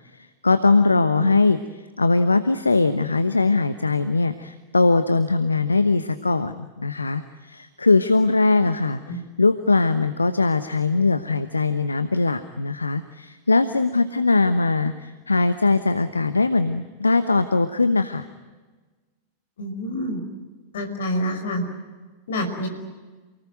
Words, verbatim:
ก็ต้องรอให้อวัยวะพิเศษนะคะที่ใช้หายใจเนี่ยโตจนทำงานได้ดีเสียก่อนนะคะ คือช่วงแรกอะค่ะลูกปลามันก็จะใช้เหงือกหายใจในน้ำเป็นหลักนะคะ แล้วจึงพัฒนามาหายใจจากอากาศได้เหมือนได้ตอนโตขึ้นน่ะค่ะ อืมเข้าใจแล้วค่ะแบบนี้